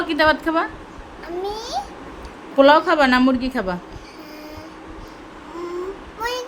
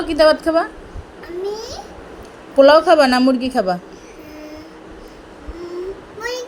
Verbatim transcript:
কি দাওয়াত খাবা? আমি পোলাও খাবা না মুরগি খাবা? মুরগি